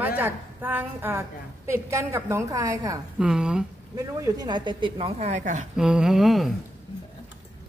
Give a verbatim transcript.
มาจากทางติดกันกับหนองคายค่ะอืมไม่รู้อยู่ที่ไหนแต่ติดหนองคายค่ะอืม